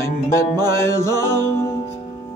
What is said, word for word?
I met my love